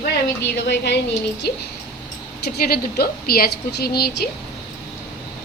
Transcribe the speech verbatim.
এবার আমি দিয়ে দেবো এখানে নিয়ে নিচ্ছি ছোটো ছোটো দুটো পেঁয়াজ কুচিয়ে নিয়েছি,